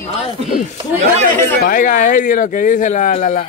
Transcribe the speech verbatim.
Oiga, Eddie, lo que dice la, la, la,